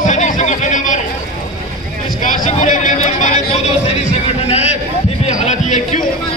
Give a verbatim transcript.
सैनिक संगठन हमारे इस काशीपुर एरिया में हमारे दो दो सैनिक संगठन है, फिर भी हालत ये क्यों?